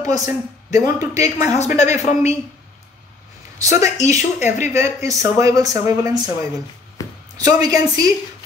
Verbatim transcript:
person. They want to take my husband away from me. So the issue everywhere is survival, survival and survival. So we can see